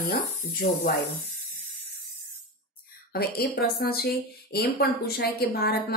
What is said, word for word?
અહીંયા જોગવાઈઓ। હવે એ પ્રશ્ન છે એમ પણ પૂછાય કે ભારતમાં